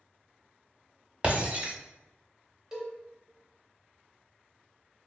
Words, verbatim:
(no speech)